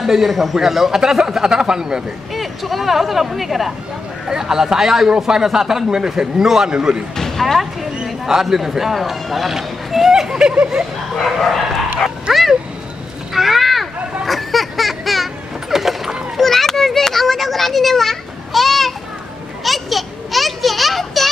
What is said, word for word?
Bejere kan fuya. Atara atara fan men fe. Eh, chukala la otara bune kara. Ala saya euro fana sa atara men fe. No one no de. Ah, clean. Ah, clean fe. Ah. Kuna tu se kamu dah kurang ni ma. Eh. Eche, eche, eche.